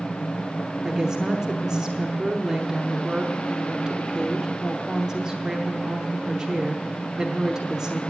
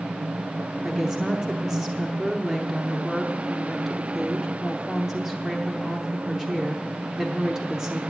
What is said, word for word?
I guess not, said Missus Pepper, laying down the rug and going to the cave, while Phronsie, scrambling off from her chair, had hurried to the side